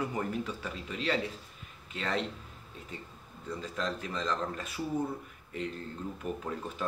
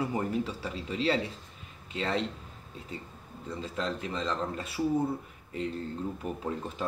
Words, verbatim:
Los movimientos territoriales que hay, este, donde está el tema de la Rambla Sur, el grupo por el costado